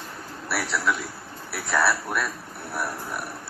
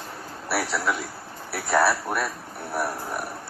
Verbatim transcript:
नहीं, जनरली एक क्या है, पूरे